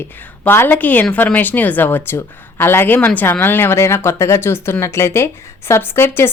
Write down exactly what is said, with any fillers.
వాళ్ళకి information use అవ్వచ్చు. అలాగే మన ఛానల్ని ఎవరైనా కొత్తగా చూస్తున్నట్లయితే సబ్స్క్రైబ్ చేసుకో